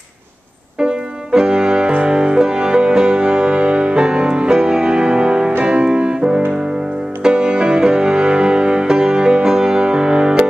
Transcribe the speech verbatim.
(no speech)